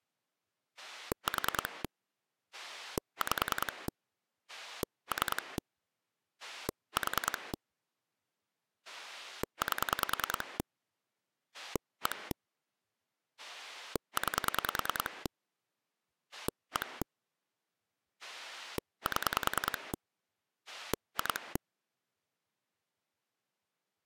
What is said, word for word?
(no speech)